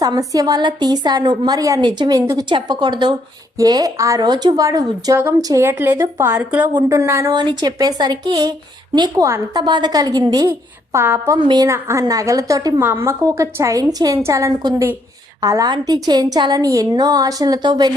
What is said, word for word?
సమస్య వల్ల తీశాను, మరి ఆ నిజం ఎందుకు చెప్పకూడదు? ఏ ఆ రోజు వాడు ఉద్యోగం చేయట్లేదు, పార్కులో ఉంటున్నాను అని చెప్పేసరికి నీకు అంత బాధ కలిగింది. పాపం మీనా ఆ నగలతోటి మా అమ్మకు ఒక చైన్ చేయించాలనుకుంది. అలాంటి చేయించాలని ఎన్నో ఆశలతో వెళ్ళి